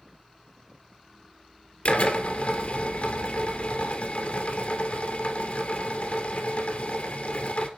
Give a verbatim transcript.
(no speech)